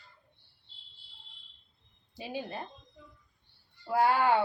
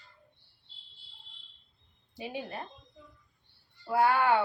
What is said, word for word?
నిండిందా? Wow!